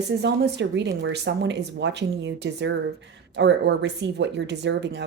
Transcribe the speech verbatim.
This is almost a reading where someone is watching you deserve or, or receive what you're deserving of.